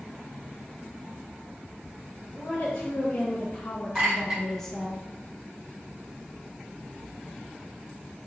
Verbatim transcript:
Run it through again with a power key, that is, though.